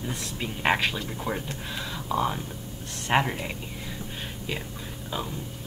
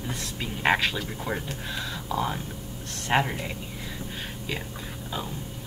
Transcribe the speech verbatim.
this is being actually recorded on Saturday. Yeah. Um,